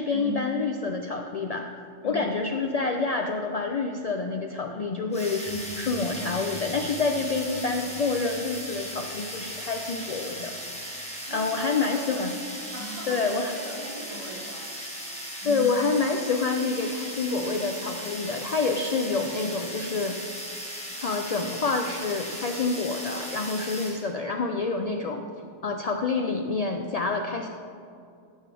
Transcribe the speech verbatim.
偏一般绿色的巧克力吧。我感觉是不是在亚洲的话，绿色的那个巧克力就会是抹茶味的，但是在这边一般默认绿色的巧克力就是开心果味的。啊，我还蛮喜欢，对我，对我还蛮喜欢那个开心果味的巧克力的，它也是有那种就是，呃，整块是开心果的，然后是绿色的，然后也有那种呃巧克力里面夹了开心。